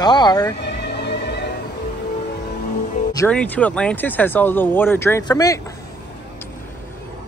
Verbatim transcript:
car. Journey to Atlantis has all the water drained from it.